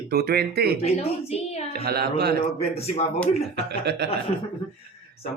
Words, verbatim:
two twenty. Hello, Zia. Hala pa. Marunong na magbenta si Papa Will.